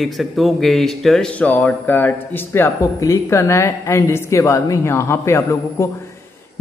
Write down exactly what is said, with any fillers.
देख सकते हो गेस्टर शॉर्टकट, इस पे आपको क्लिक करना है एंड इसके बाद में यहाँ पे आप लोगों को